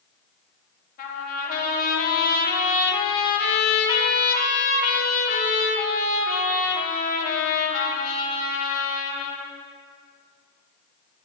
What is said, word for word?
(no speech)